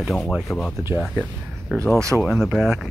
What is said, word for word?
I don't like about the jacket. There's also in the back